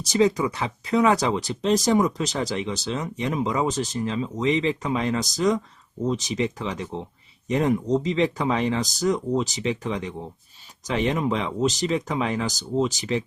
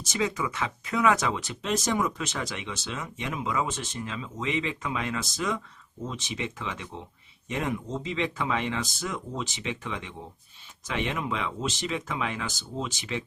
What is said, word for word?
H 벡터로 다 표현하자고, 즉 뺄셈으로 표시하자 이것은 얘는 뭐라고 쓸 수 있냐면 오에이 벡터 마이너스 오지 벡터가 되고, 얘는 오비 벡터 마이너스 오지 벡터가 되고, 자 얘는 뭐야 오씨 벡터 마이너스 오지 벡터